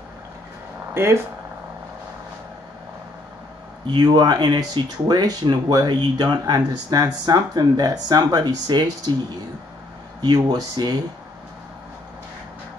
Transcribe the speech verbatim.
If you are in a situation where you don't understand something that somebody says to you, you will say,